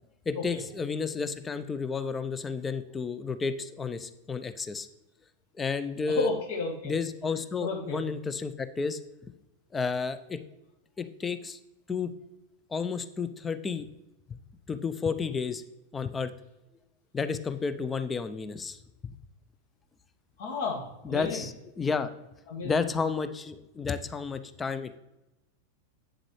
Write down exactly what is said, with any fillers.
It takes uh, Venus just a time to revolve around the sun, then to rotate on its own axis. And uh, Okay, okay, there's also one okay. interesting fact is uh, it it takes two almost two thirty to two forty days on Earth. That is compared to one day on Venus. Ah, That's, really? yeah. That's Amazing. how much. That's how much time it